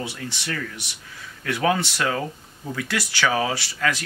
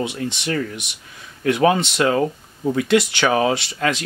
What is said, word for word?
in series is one cell will be discharged as you